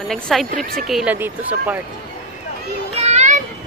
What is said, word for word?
Nag-side trip si Kayla dito sa park.